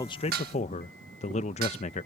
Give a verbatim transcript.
Straight before her, the little dressmaker